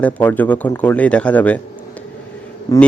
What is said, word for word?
পর্যবেক্ষণ করলেই দেখা যাবে